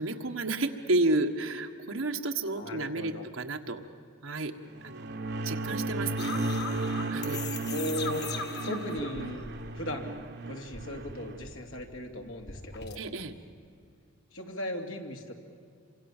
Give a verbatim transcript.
埋め込まないっていう、これは一つの大きなメリットなるほど。かなと、はい、あの、実感してますね。はい。こう、特に普段ご自身そういうことを実践されていると思うんですけど、ええええ。食材を吟味した